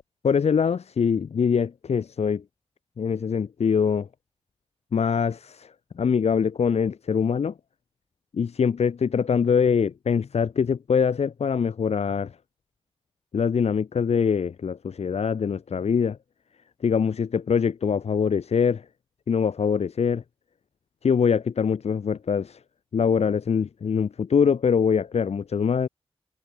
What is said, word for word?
Por ese lado, sí diría que soy en ese sentido más amigable con el ser humano y siempre estoy tratando de pensar qué se puede hacer para mejorar las dinámicas de la sociedad, de nuestra vida. Digamos, si este proyecto va a favorecer, si no va a favorecer, si voy a quitar muchas ofertas laborales en, en un futuro, pero voy a crear muchas más.